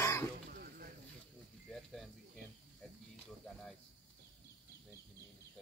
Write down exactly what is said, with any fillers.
Be better and we can at least organize twenty minutes.